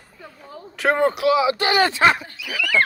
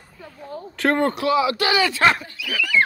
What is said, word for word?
Two o'clock. Did it?